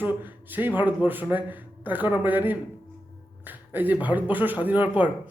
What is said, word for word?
সেই ভারতবর্ষ নয়। তার কারণ আমরা জানি এই যে ভারতবর্ষ স্বাধীন হওয়ার পর